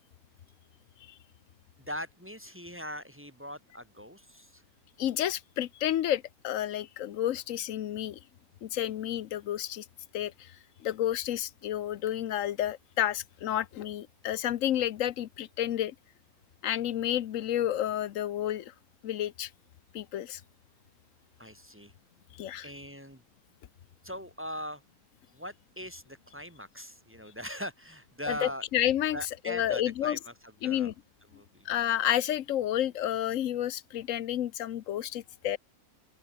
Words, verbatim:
That means he ha- he brought a ghost. He just pretended uh, like a ghost is in me. Inside me, the ghost is there. The ghost is, you know, doing all the task, not me. Uh, something like that. He pretended, and he made believe uh, the whole village peoples. I see. Yeah. And so, uh, what is the climax? You know, the Uh, the the the climax, uh, end or the it was. climax of I the, mean, the movie. uh, as I told, uh, he was pretending some ghost is there.